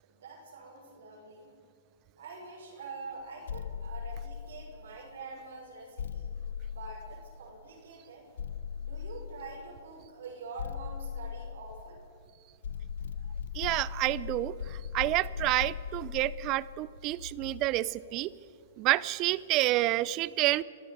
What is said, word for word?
That sounds lovely. I wish uh, I could uh, replicate my grandma's recipe, but it's complicated. Do you try to cook uh, your mom's curry often? Yeah, I do. I have tried to get her to teach me the recipe, but she t- she tends